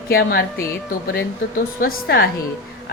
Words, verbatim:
क्या मारते तोपर्यंत तो स्वस्थ आहे